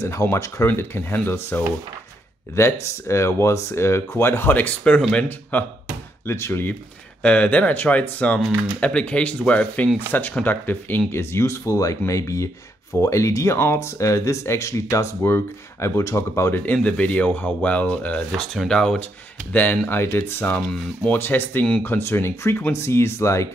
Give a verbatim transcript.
and how much current it can handle. So that uh, was uh, quite a hot experiment, literally. Uh, then I tried some applications where I think such conductive ink is useful, like maybe for L E D art. Uh, this actually does work. I will talk about it in the video, how well uh, this turned out. Then I did some more testing concerning frequencies, like